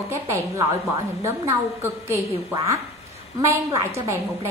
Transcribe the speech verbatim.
các bạn loại bỏ những đốm nâu cực kỳ hiệu quả, mang lại cho bạn một làn